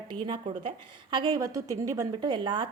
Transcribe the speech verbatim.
ಟೀನ ಕುಡಿದೆ. ಹಾಗೆ ಇವತ್ತು ತಿಂಡಿ ಬಂದುಬಿಟ್ಟು ಎಲ್ಲ